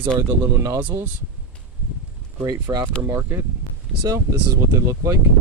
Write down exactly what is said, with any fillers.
These are the little nozzles, great for aftermarket. So this is what they look like.